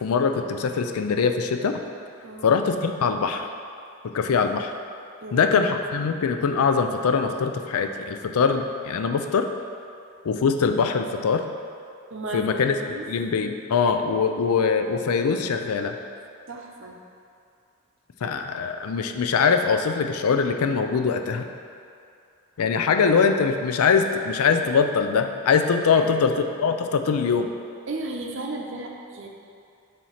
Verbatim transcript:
في مره كنت مسافر اسكندريه في الشتاء، اه. فرحت فطرت على البحر، في الكافيه على البحر. ده كان حرفيا ممكن يكون اعظم فطار انا فطرته في حياتي. الفطار يعني انا بفطر وفي وسط البحر الفطار، في مكان اسمه ومروق. جليم باي، اه و... و... وفيروز شغاله. تحفة. فمش مش عارف اوصف لك الشعور اللي كان موجود وقتها. يعني حاجه اللي هو انت مش مش عايز مش عايز تبطل، ده عايز تقعد تفضل تقعد تفطر طول اليوم. ايوه هي فعلا فعلا يعني